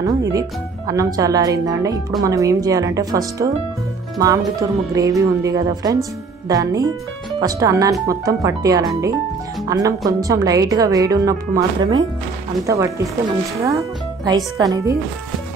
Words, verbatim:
ఇది అన్నం చల్లారిందండి. ఇప్పుడు మనం ఏం చేయాలంటే ఫస్ట్ మామిడి తురుము గ్రేవీ ఉంది కదా ఫ్రెండ్స్, దాన్ని ఫస్ట్ అన్నానికి మొత్తం పట్టేయాలండి. అన్నం కొంచెం లైట్గా వేడి ఉన్నప్పుడు మాత్రమే అంతా పట్టిస్తే మంచిగా రైస్కి అనేది